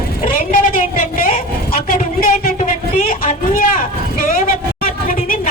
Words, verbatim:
రెండవది ఏంటంటే అక్కడ ఉండేటటువంటి అన్య దేవతాత్ముడిని